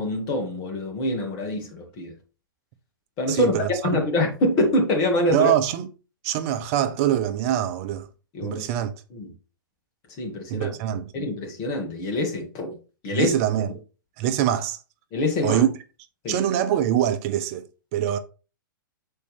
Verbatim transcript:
Un montón, boludo. Muy enamoradizo los pibes. Para nosotros sería más natural. Sería más natural. No, yo, yo me bajaba todo lo que caminaba, boludo. Impresionante. Sí, impresionante. impresionante. Era impresionante. Y el S. Y el, el S, S también. El S más. El S más. Sí. Yo en una época igual que el S, pero